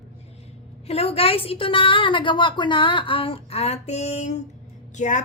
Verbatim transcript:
Hello guys, ito na, nagawa ko na ang ating Japanese